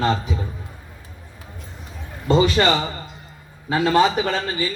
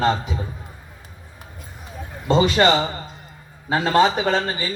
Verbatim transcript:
ಪ್ರಾರ್ಥನೆಗಳು. ಬಹುಶಃ ನನ್ನ ಮಾತುಗಳನ್ನು